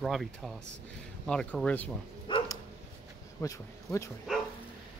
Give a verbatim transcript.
gravitas, a lot of charisma. Which way? Which way?